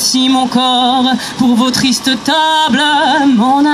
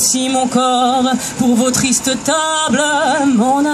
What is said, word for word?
Merci mon corps pour vos tristes tables, mon